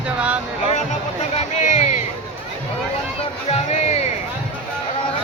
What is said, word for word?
আমি